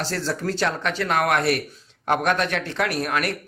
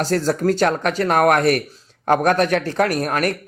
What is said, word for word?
असे जखमी चालकाचे नाव आहे. अपघाताच्या ठिकाणी अनेक